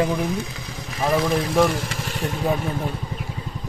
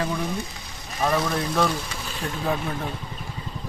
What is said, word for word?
కూడా ఉంది. ఆడ కూడా ఇండోర్ సెటిల్మెంట్